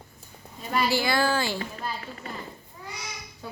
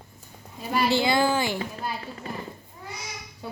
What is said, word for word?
บ๊ายบายดีเอ้ยบ๊ายบายทุกอย่าง